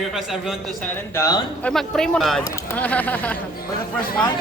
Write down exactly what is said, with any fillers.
Request everyone to settle down. Ay, mag-pray mo na. For the first one,